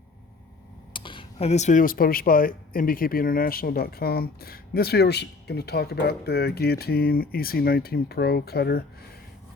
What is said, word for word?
Hi, this video was published by M B K P international dot com. In this video we're going to talk about the Guillotine E C nineteen Pro cutter.